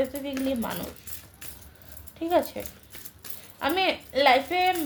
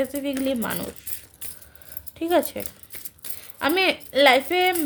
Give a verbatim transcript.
Specifically মানুষ, ঠিক আছে? আমি লাইফে